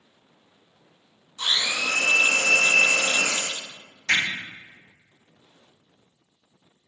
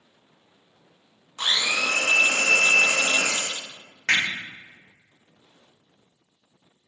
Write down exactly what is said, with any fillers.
(no speech)